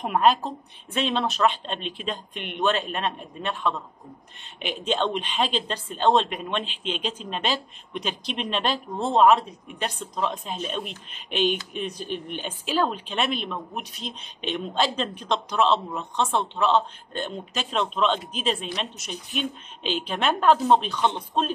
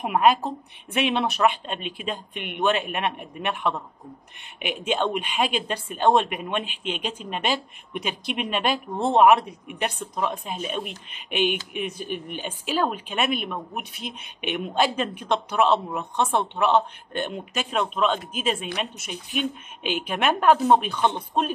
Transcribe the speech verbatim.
معاكم زي ما انا شرحت قبل كده في الورق اللي انا مقدماه لحضراتكم. دي اول حاجه، الدرس الاول بعنوان احتياجات النبات وتركيب النبات، وهو عرض الدرس بطريقه سهله قوي. الاسئله والكلام اللي موجود فيه مقدم كده بطريقه ملخصه وطريقه مبتكره وطريقه جديده زي ما انتم شايفين. كمان بعد ما بيخلص كل